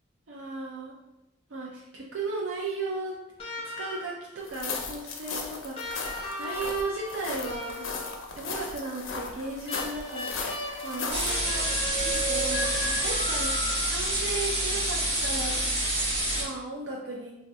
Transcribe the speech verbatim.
ああ、まあ、曲の内容、使う楽器とか構成とか内容自体は音楽なんて芸術だから、まあ、みんな見て、確かに完成しなかったら、まあ、音楽に